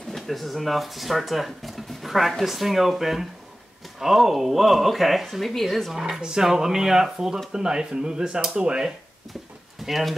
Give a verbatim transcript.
if this is enough to start to crack this thing open. Oh, whoa, okay. So maybe it is one of the big So let me uh, fold up the knife and move this out the way. And